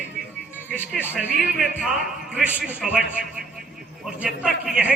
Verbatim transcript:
इसके शरीर में था कृष्ण कवच, और जब तक यह